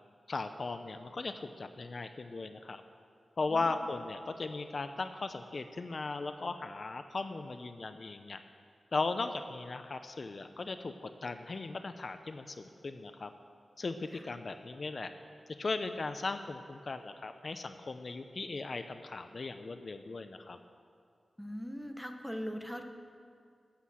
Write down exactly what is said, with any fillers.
ข่าวปลอมเนี่ยมันก็จะถูกจับได้ง่ายขึ้นด้วยนะครับเพราะอืว่าคนเนี่ยมก็จะมีการตั้งข้อสังเกตขึ้นมาแล้วก็หาข้อมูลมายืนยันเองเนี่ยแล้วนอกจากนี้นะครับสื่ออะก็จะถูกกดดันให้มีมาตรฐานที่มันสูงขึ้นนะครับซึ่งพฤติกรรมแบบนี้เนี่ยแหละจะช่วยเป็นการสร้างภูมิคุ้มกันนะครับให้สังคมในยุคที่ เอ ไอ ทำข่าวได้อย่างรวดเร็วด้วยนะครับ อืมถ้าคนรู้เท่า